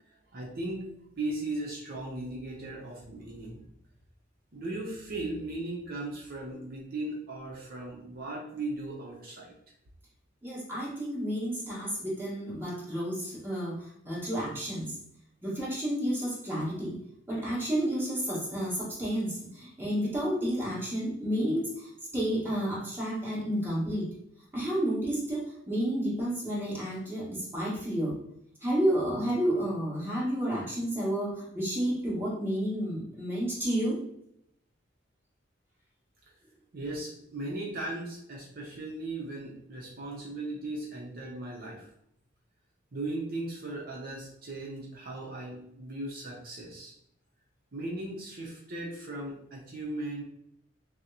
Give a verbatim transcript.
I think peace is a strong indicator of meaning. Do you feel meaning comes from within or from what we do outside? Yes, I think meaning starts within but grows uh, uh, through actions. Reflection gives us clarity, but action gives us sus- uh, substance. And without these action, meanings stay uh, abstract and incomplete. I have noticed meaning depends when I act despite fear. Have you uh, have you uh, have your actions ever reshaped what meaning meant to you? Yes, many times, especially when responsibilities entered my life. Doing things for others changed how I view success. Meaning shifted from achievement